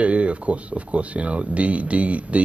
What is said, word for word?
Yeah, yeah, of course, of course. You know, the the the